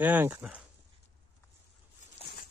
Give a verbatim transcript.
Piękne.